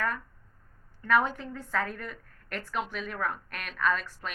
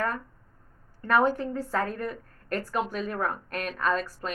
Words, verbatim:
Now I think decided it, it's completely wrong, and I'll explain